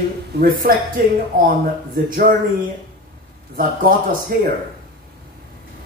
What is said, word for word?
reflecting on the journey that got us here,